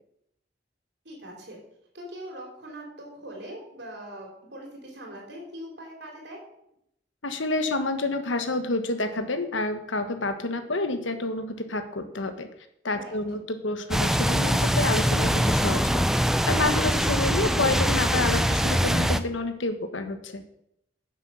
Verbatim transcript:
ঠিক আছে। তো কেউ রক্ষণাত্মক হলে বা পরিস্থিতি সামলাতে কি উপায় কাজে দেয়? আসলে সম্মানজনক ভাষা ও ধৈর্য দেখাবেন আর কাউকে বাধ্য না করে নিজের একটা অনুভূতি ভাগ করতে হবে। তাছাড়া রাইট। উন্মুক্ত প্রশ্ন বা ছোট গ্রুপে আলোচনা কিন্তু সহজ হয়। আর মাঝে মাঝে সময় দিয়ে পরে যদি আবার আলাপ করতে হয় তখন দেখবেন অনেকটাই উপকার হচ্ছে।